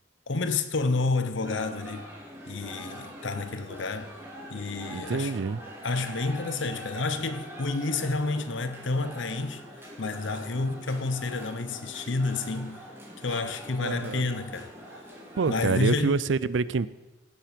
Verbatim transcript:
como ele se tornou advogado ali e tá naquele lugar. E acho, Entendi. acho bem interessante, cara. Eu acho que o início realmente não é tão atraente, mas dá- eu te aconselho a dar uma insistida, assim, que eu acho que vale a pena, cara. Pô, Mas cara, eu deixa. que gostei de Breaking.